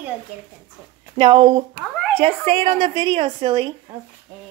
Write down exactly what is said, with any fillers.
Go get a pencil. No. All right, just say it on the video, silly. Okay.